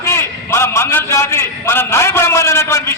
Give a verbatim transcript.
మన మంగళ జాతి మన నాయకుడు